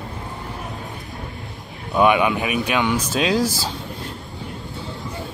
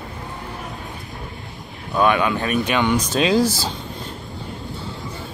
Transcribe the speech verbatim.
Alright, I'm heading downstairs.